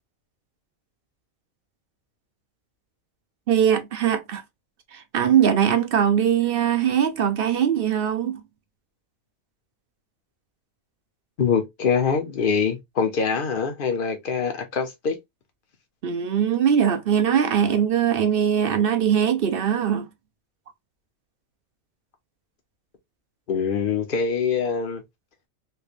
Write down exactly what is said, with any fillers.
Thì à, ha, anh dạo này anh còn đi à, hát còn ca hát gì không? Ừ, ca hát gì? Phòng trà hả? Hay là ca acoustic? Ừ, mấy đợt nghe nói à, em cứ em nghe anh nói đi hát gì đó. Ừ, cái ờ,